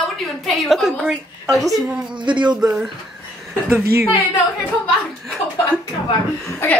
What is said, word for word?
I wouldn't even pay you. Okay, great. I'll just video the the view. Hey, no, here, come back, come back, come back. Okay.